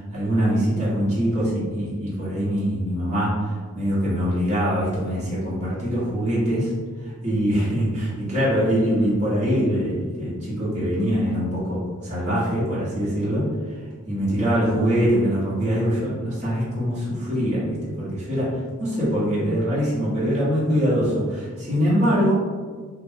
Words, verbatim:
alguna visita con chicos y, y- y por ahí mi, mi mamá medio que me obligaba, ¿viste? Me decía, compartí los juguetes y, y claro, y, y por ahí el, el chico que venía era un poco salvaje, por así decirlo, y me tiraba los juguetes, me los rompía, y yo no sabes cómo sufría, ¿viste? Porque yo era, no sé por qué, es rarísimo, pero era muy cuidadoso. Sin embargo,